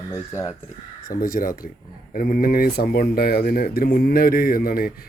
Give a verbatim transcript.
സംഭവിച്ച രാത്രി സംഭവിച്ച രാത്രി അതിന് മുന്നേ എങ്ങനെ സംഭവം ഉണ്ടായി? അതിന് ഇതിന് മുന്നേ ഒരു എന്താണ്